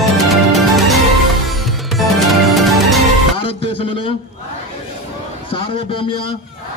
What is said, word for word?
భారతదేశమును సార్వభౌమ్య